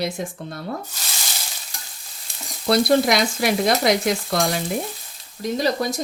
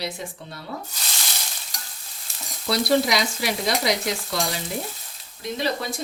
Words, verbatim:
వేసేసుకుందాము. కొంచెం ట్రాన్స్పరెంట్గా ఫ్రై చేసుకోవాలండి. ఇప్పుడు ఇందులో కొంచెం